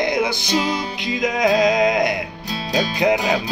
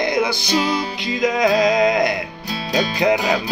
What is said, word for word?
が好きだだから